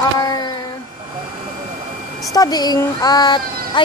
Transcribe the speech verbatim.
are studying at